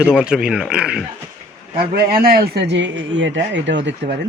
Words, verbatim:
শুধুমাত্র ভিন্ন। তারপরে এনআইএলস যে ইয়েটা, এটাও দেখতে পারেন।